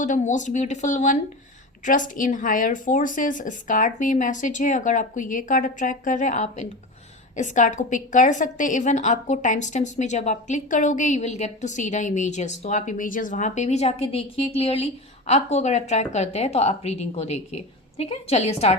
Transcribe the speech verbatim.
The most beautiful one, trust in higher forces. इस card में message है, अगर आपको ये कार्ड अट्रैक्ट कर रहे हैं आप इन इस कार्ड को पिक कर सकते हैं। इवन आपको टाइम स्टैम्प्स में जब आप क्लिक करोगे you will get to see the images, तो आप इमेजेस वहां पे भी जाके देखिए क्लियरली। आपको अगर अट्रैक्ट करते हैं तो आप रीडिंग को देखिए। ठीक है, चलिए स्टार्ट